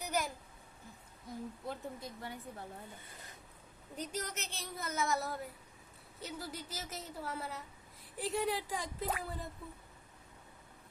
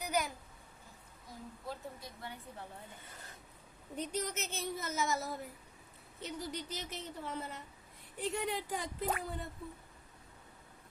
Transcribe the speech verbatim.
দেন প্রথম কেক বানাইছি ভালো হয় না দ্বিতীয় কেক ইনশাআল্লাহ ভালো হবে কিন্তু দ্বিতীয় কেক তো আমরা এখানে থাকবে না আমার আপু